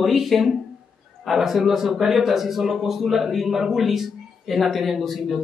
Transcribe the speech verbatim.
origen a las células eucariotas, y eso lo postula Lynn Margulis en la teoría endosimbiótica.